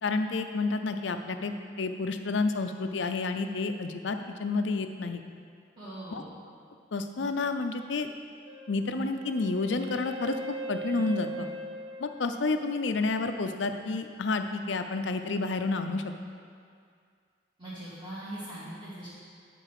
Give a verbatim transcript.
कारण ते एक म्हणतात ना, की आपल्याकडे ते पुरुषप्रधान संस्कृती आहे आणि ते अजिबात किचनमध्ये येत नाहीत. मग हो. कसं ना, म्हणजे ते मी तर म्हणेन, की नियोजन करणं खरंच खूप कठीण होऊन जातं. मग कसं हे तुम्ही निर्णयावर पोहोचलात, की हां, ठीक आहे आपण काहीतरी बाहेरून आणू शकतो? मग जेव्हा हे सांगितलं जस्ट